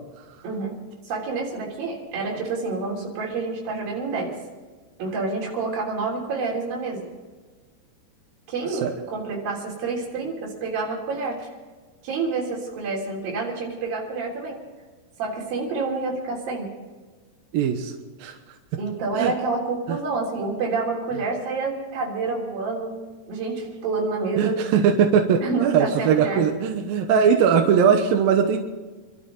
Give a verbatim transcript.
Uhum. Só que nesse daqui era tipo assim, vamos supor que a gente tá jogando em dez. Então a gente colocava nove colheres na mesa. Quem certo. completasse as três trincas pegava a colher. Quem visse as colheres sendo pegadas tinha que pegar a colher também. Só que sempre um ia ficar sem. Isso. Então era aquela confusão, assim, um pegava a colher, saía cadeira voando, gente pulando na mesa. Não ficar sem a colher. Coisa... É, então, a colher eu acho que chama mais atenção.